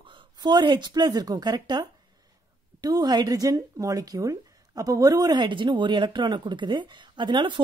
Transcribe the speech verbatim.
Four H plus இருக்கும் கரெக்டா? Two hydrogen molecule, அப்போ ஒரு ஒரு ஹைட்ரஜனும் ஒரு எலக்ட்ரானை கொடுக்குது, அதனால